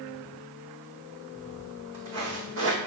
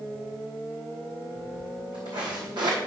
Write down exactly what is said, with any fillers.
(no speech)